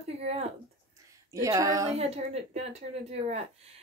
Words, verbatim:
figure out. The yeah. Charlie had turned it, got turned into a rat.